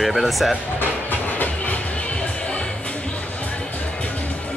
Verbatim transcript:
A bit of the set.